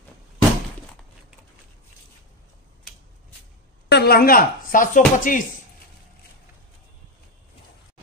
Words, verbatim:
लहंगा सात सौ पच्चीस।